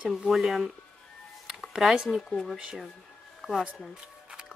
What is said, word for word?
Тем более к празднику вообще классно.